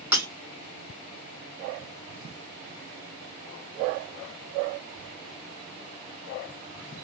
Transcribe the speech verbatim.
(no speech)